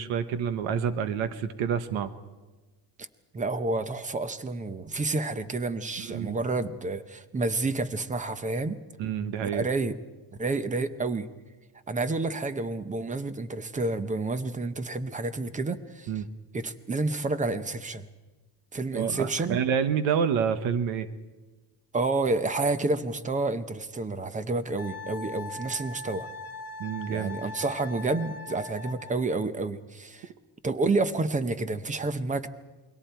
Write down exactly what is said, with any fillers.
شويه كده لما ابقى عايز ابقى ريلاكسد كده اسمعه. لا هو تحفة أصلا، وفي سحر كده، مش امم. مجرد مزيكا بتسمعها، فاهم؟ امم، دي لا حقيقة. رايق، رايق رايق قوي. أنا عايز أقول لك حاجة بم- بمناسبة انترستيلر، بمناسبة إن أنت بتحب الحاجات اللي كده، امم. يت- لازم تتفرج على انسبشن. فيلم اه، انسبشن. خيال علمي ده ولا فيلم ايه؟ اه حاجة كده في مستوى انترستيلر، هتعجبك قوي قوي قوي، في نفس المستوى. امم، جامد. يعني أنصحك بجد، هتعجبك قوي قوي قوي. طب قول لي أفكار تانية كده، مفيش حاجة في دماغك